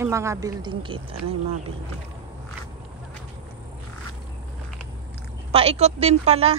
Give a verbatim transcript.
May mga building kita na yung mga building. Paikot din pala.